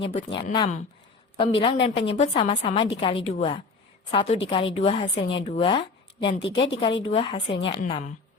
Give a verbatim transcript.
Penyebutnya enam. Pembilang dan penyebut sama-sama dikali dua. satu dikali dua hasilnya dua, dan tiga dikali dua hasilnya enam.